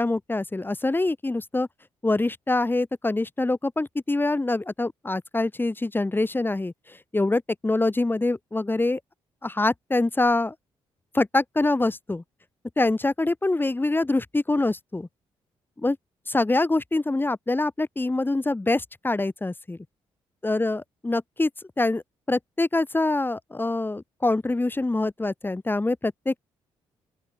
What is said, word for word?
मोठ्या असेल. असं नाही की नुसतं वरिष्ठ आहे, तर कनिष्ठ लोकं पण किती वेळा नव आता आजकालची जी जनरेशन आहे, एवढं टेक्नॉलॉजीमध्ये वगैरे हात त्यांचा फटाककना बसतो. तर त्यांच्याकडे पण वेगवेगळा दृष्टिकोन असतो. मग सगळ्या गोष्टींचा म्हणजे आपल्याला आपल्या टीममधून जर बेस्ट काढायचं असेल, तर अ, नक्कीच त्या प्रत्येकाचा अ, कॉन्ट्रिब्युशन महत्त्वाचं आहे आणि त्यामुळे प्रत्येक